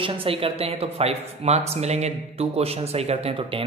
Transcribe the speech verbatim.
question सही करते हैं तो फाइव मार्क्स मिलेंगे, टू क्वेश्चन सही करते हैं तो टेन